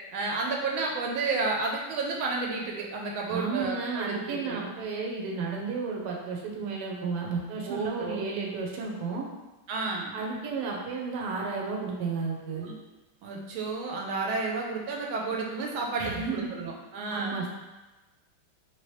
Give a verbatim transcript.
அ அந்த பொண்ணு அப்ப வந்து அதுக்கு வந்து பணம் கட்டிட்டு இருக்கு. அந்த கபோர்ட் ஆமாங்க. அதுக்கேங்க போடுறதுக்கு. அப்ப இது நடந்தே ஒரு பத்து வருஷத்துக்கு மேல இருக்குங்க. பத்து வருஷம் இல்ல ஓஹோ! ஒரு ஏழு, எட்டு வருஷம் இருக்கும். ஆ. அதுக்கே வந்து அப்பயே வந்து ஆறாயிரம் ரூபா குடுத்தேங்க அதுக்கு. அச்சோ! அந்த ஆறாயிரம் ரூபா குடுத்து அந்த கபோர்டுக்குமே சாப்பாட்டுக்கும் குடுத்துரணும். ஆ. ஆமா.